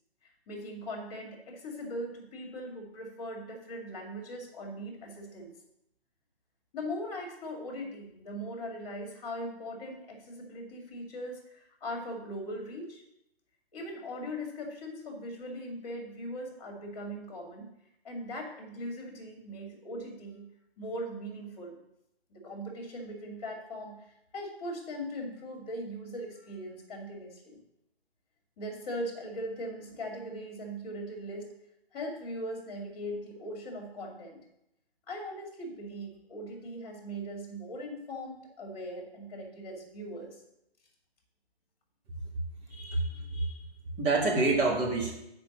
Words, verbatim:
making content accessible to people who prefer different languages or need assistance. The more I explore O T T, the more I realize how important accessibility features are for global reach. Even audio descriptions for visually impaired viewers are becoming common, and that inclusivity makes O T T more meaningful. The competition between platforms has pushed them to improve their user experience continuously. Their search algorithms, categories, and curated lists help viewers navigate the ocean of content. I honestly believe O T T has made us more informed, aware, and connected as viewers. That's a great observation.